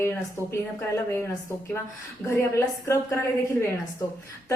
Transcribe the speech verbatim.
वेळ नसतो, क्लीनअप करायला वेळ नसतो किंवा घरी आपल्याला स्क्रब करायला देखील वेळ नसतो.